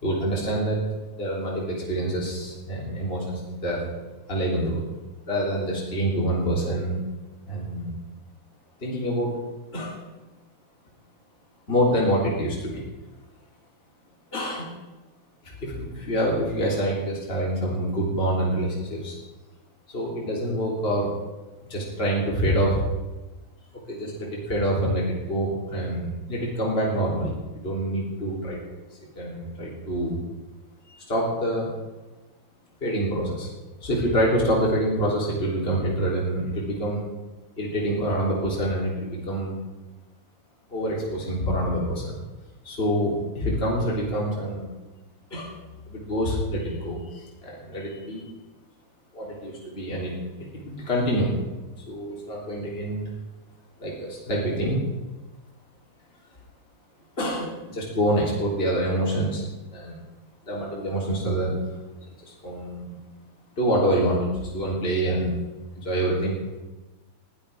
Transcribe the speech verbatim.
You will understand that there are multiple experiences and emotions that are alive in the world, rather than just sticking to one person and thinking about more than what it used to be. If, if you have, if you guys are just having some good bond and relationships, so it doesn't work or just trying to fade off. Okay, just let it fade off and let it go and let it come back normal. You don't need to try to fix it and try to stop the fading process. So if you try to stop the fading process, it will become hatred and it will become irritating for another person and it will become overexposing for another person. So if it comes, let it comes, and if it goes, let it go, and let it be what it used to be, and it, it, it will continue. So it's not going to end like this, like we think. Just go and explore the other emotions, and the multiple emotions are there. So just go and do whatever you want. Just go and play and enjoy everything.